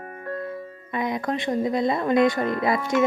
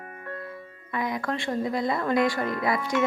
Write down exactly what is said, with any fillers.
আর এখন সন্ধেবেলা মানে সরি রাত্রি